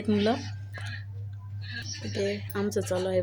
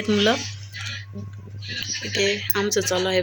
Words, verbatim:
मुलं इथे आमचं चालू आहे